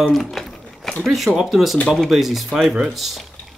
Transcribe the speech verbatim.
Um, I'm pretty sure Optimus and Bumblebee is his favourites.